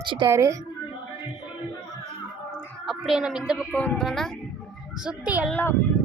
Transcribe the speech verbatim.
வச்சுட்டாரு. அப்படியே நம்ம இந்த பக்கம் வந்தோன்னா சுற்றி எல்லாம்